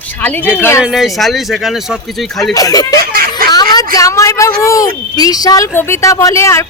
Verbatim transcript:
যেখানে নেই শালি সেখানে সবকিছুই খালি খালি। আমার জামাই বাবু বিশাল কবিতা বলে আর